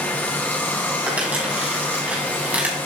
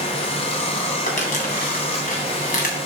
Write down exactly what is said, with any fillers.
(no speech)